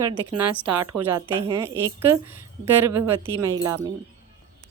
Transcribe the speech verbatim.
दिखना स्टार्ट हो जाते हैं एक गर्भवती महिला में।